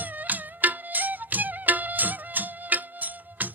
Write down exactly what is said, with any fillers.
(no speech)